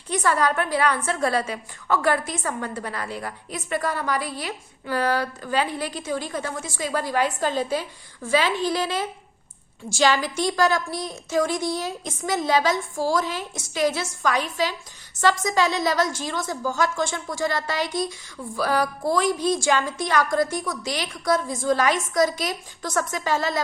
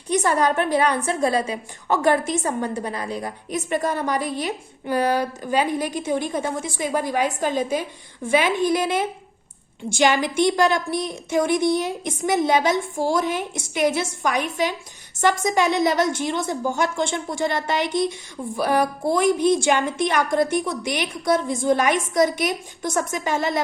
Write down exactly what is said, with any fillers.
कि इस आधार पर मेरा आंसर गलत है और गणितीय संबंध बना लेगा। इस प्रकार हमारे ये वैन हीले की थ्योरी खत्म होती है। इसको एक बार रिवाइज कर लेते हैं। वैन हीले ने ज्यामिति पर अपनी थ्योरी दी है। इसमें लेवल फोर है, स्टेजेस फाइव है। सबसे पहले लेवल जीरो से बहुत क्वेश्चन पूछा जाता है कि कोई भी ज्यामिति आकृति को देखकर विजुअलाइज करके, तो सबसे पहला